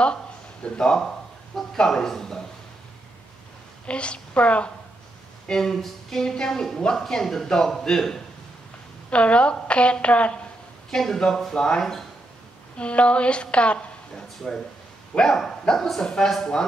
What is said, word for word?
The dog? What color is the dog? It's brown. And can you tell me, what can the dog do? The dog can run. Can the dog fly? No, it can't. That's right. Well, that was the first one.